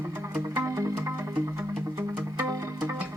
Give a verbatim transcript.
(no speech)